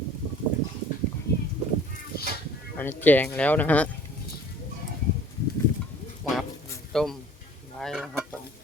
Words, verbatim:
อันนี้แกงแล้วนะฮะมาต้มไว้นะครับผม